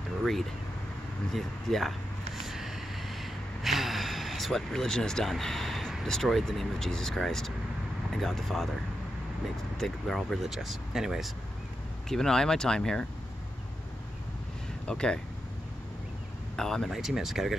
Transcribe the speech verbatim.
and read. Yeah. That's what religion has done. Destroyed the name of Jesus Christ and God the Father. Make, think they're all religious. Anyways, keeping an eye on my time here. Okay. Oh, I'm at nineteen minutes. Okay, I gotta